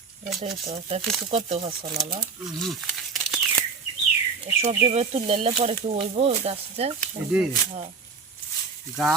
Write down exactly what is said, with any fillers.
এটাই তো তা কিছু করতেও পারছো না না সব দিয়ে তুললে পরে কি হইব গাছটা হ্যাঁ